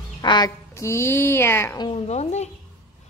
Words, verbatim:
Aquí, a, ¿dónde?